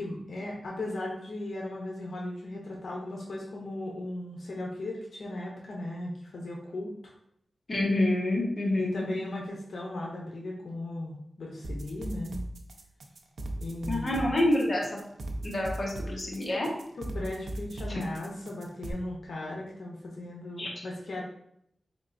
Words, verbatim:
É, apesar de Era Uma Vez em Hollywood retratar algumas coisas como um serial killer que tinha na época, né, que fazia o culto. Uhum, E uhum. também uma questão lá da briga com o Bruce Lee, né? Ah, não E lembro dessa, da coisa do Bruce Lee, é? o Brad Pitt ameaça bater no cara que tava fazendo. Mas que era